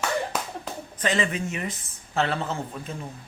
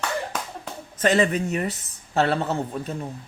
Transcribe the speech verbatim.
Sa eleven years, para lang makamove on ka no.